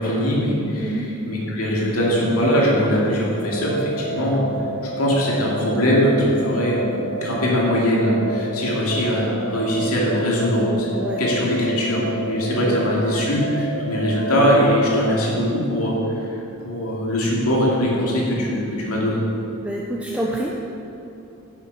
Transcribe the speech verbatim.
uni, mais mais que les résultats ne sont pas là. J'ai demandé à plusieurs professeurs, effectivement, je pense que c'est un problème qui me ferait, heu, grimper ma moyenne si je réussis à réussissais à le résoudre, cette Ouais. question d'écriture et c'est vrai que ça m'a déçu, tous mes résultats et je te remercie beaucoup pour, heu, pour, heu, le support et tous les conseils que tu que tu m'as donnés. Beh, écoute, je t'en prie.